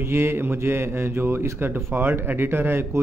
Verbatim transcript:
ये मुझे जो इसका डिफ़ॉल्ट एडिटर है कोई